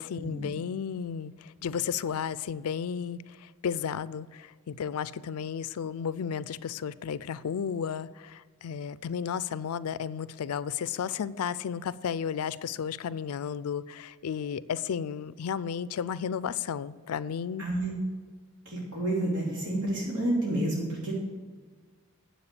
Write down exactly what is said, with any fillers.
assim, bem de você suar, assim, bem pesado. Então eu acho que também isso movimenta as pessoas para ir pra rua. Eh, também, nossa, a moda é muito legal. Você só sentar, assim, no café e olhar as pessoas caminhando e, assim, realmente é uma renovação. Pra mim Ai, que coisa, deve ser impressionante mesmo, porque